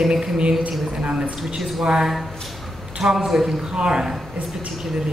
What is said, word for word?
in a community within our midst, which is why Tom's work in Cara is particularly